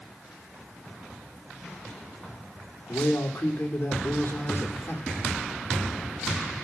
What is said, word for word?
The way I'll creep into that bullseye is a fuck.